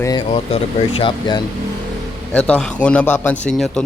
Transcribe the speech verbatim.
Auto repair shop yan. Ito, kung napapansin nyo,